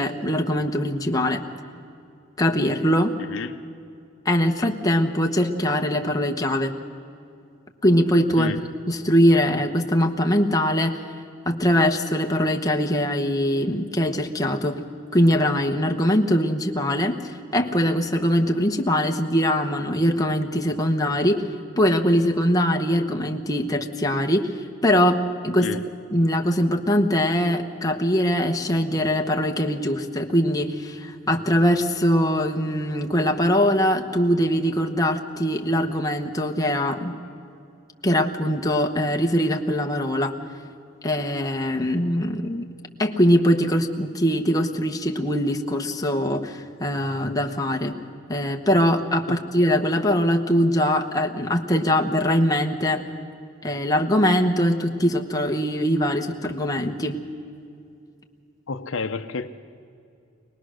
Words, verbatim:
l'argomento principale, capirlo mm-hmm. e nel frattempo cercare le parole chiave. Quindi poi tu andrai a costruire questa mappa mentale attraverso le parole chiave che hai, che hai cerchiato. Quindi avrai un argomento principale e poi da questo argomento principale si diramano gli argomenti secondari, poi da quelli secondari gli argomenti terziari, però questa, la cosa importante è capire e scegliere le parole chiave giuste, quindi attraverso mh, quella parola tu devi ricordarti l'argomento che era, che era appunto eh, riferito a quella parola. E, e quindi poi ti, ti, ti costruisci tu il discorso eh, da fare, eh, però a partire da quella parola tu già, eh, a te già verrà in mente eh, l'argomento e tutti sotto, i, i vari sottoargomenti. Ok, perché